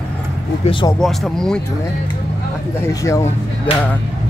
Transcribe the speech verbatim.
o pessoal gosta muito, né? Aqui da região da